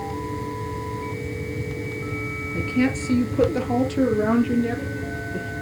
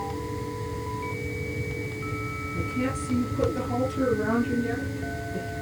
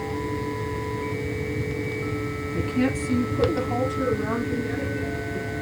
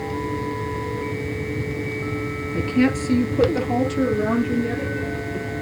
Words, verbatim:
I can't see you put the halter around your neck.